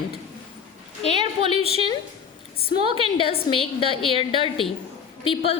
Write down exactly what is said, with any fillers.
Air pollution. Smoke and dust make the air dirty. People